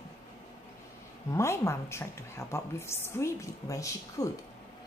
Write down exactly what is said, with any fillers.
My mom tried to help out with scribbling when she could.